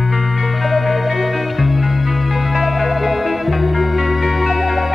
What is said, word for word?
(no speech)